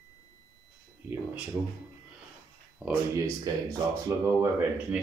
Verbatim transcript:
ये वॉशरूम और ये इसका एग्जॉस्ट लगा हुआ है वेंटिलेशन